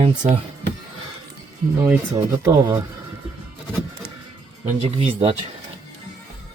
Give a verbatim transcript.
No i co, gotowe. Będzie gwizdać.